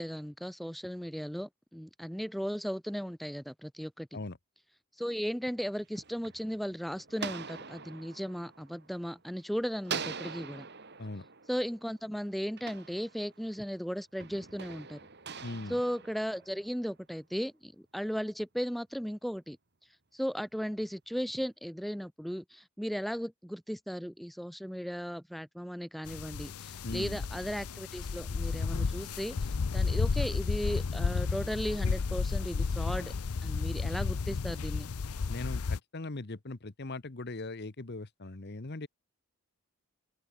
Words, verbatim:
గనక సోషల్ మీడియాలో హ్మ్. అన్ని ట్రోల్స్ అవుతూనే ఉంటాయి గదా! ప్రతి ఒక్కటి. అవును. సో, ఏంటంటే ఎవరికిష్టం వచ్చింది వాళ్ళు రాస్తూనే ఉంటారు. అది నిజమా? అబద్ధమా? అని చూడరనమాట ఎప్పటికి గూడా. అవును. సో, ఇంకొంతమందేంటంటే ఫేక్ న్యూస్ అనేది గూడా స్ప్రెడ్ చేస్తూనే ఉంటారు. హ్మ్. సో, ఇక్కడ జరిగింది ఒకటైతే ఆళ్ళు వాళ్ళు చెప్పేది మాత్రం ఇంకొకటి. సో, అటువంటి సిట్యుయేషన్ ఎదురైనప్పుడు మీరెలా గు గుర్తిస్తారు? ఈ సోషల్ మీడియా ప్లాట్‌ఫార్మ్ అనే కానివ్వండి, హ్మ్. లేదా అదర్ యాక్టివిటీస్‌లో మీరేమన్నా చూస్తే దాన్ని ఓకే. ఇది ఆహ్, టోటల్లీ వంద శాతం ఇది ఫ్రాడ్ అని మీరు ఎలా గుర్తిస్తారు దీన్ని? నేను ఖచ్చితంగా మీరు జెప్పిన ప్రతి మాటకి గూడా ఏ ఏకీభవిస్తానండి. ఎందుకంటే